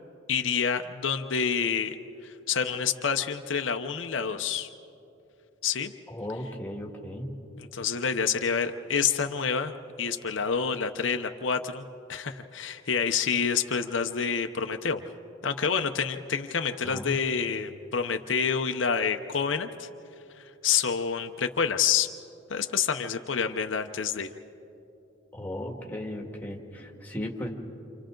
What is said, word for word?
Iría donde, o sea, en un espacio entre la uno y la dos, ¿sí? Ok, ok. Entonces la idea sería ver esta nueva y después la dos, la tres, la cuatro y ahí sí después las de Prometeo. Aunque bueno, tec- técnicamente las Ah, de Prometeo y la de Covenant son precuelas. Después también se podrían ver antes de... ok, ok. Sí, pues